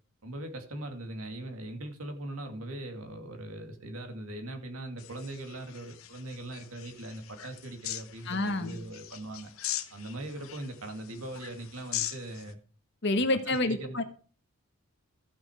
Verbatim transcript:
ரொம்பவே கஷ்டமா இருந்ததுங்க. ஈவன் எங்களுக்கு சொல்ல போணும்னா ரொம்பவே ஒரு இதா இருந்தது. என்ன அப்டின்னா, இந்த குழந்தைகள்லாம் இருக்கிற குழந்தைகள்லாம் இருக்கிற வீட்ல இந்த பட்டாசு வெடிக்கிறது அப்டின்னு சொல்லிட்டு ஆ. வந்து பண்ணுவாங்க. அந்த மாரி இருக்கிறப்போ இந்த கடந்த தீபாவளி அன்னைக்குலாம் வந்துட்டு வெடி வச்சா பட்டாசு வெடிக்க வெடிக்கிறது மாட்